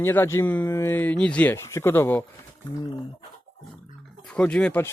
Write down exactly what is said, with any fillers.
Nie dać im nic jeść. Przykładowo wchodzimy, patrzymy.